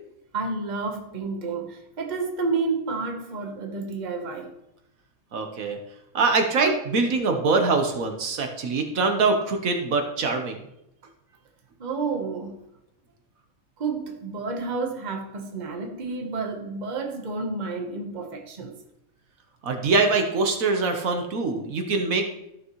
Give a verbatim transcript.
I love painting. It is the main part for the D I Y. Okay. Uh, I tried building a birdhouse once, actually. It turned out crooked but charming. Oh, cooked birdhouse have personality, but birds don't mind imperfections. Uh, D I Y coasters are fun too. You can make